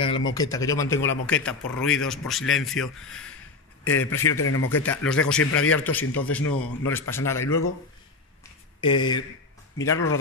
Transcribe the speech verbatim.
En la moqueta, que yo mantengo la moqueta por ruidos, por silencio, eh, prefiero tener una moqueta, los dejo siempre abiertos y entonces no, no les pasa nada. Y luego, eh, mirar los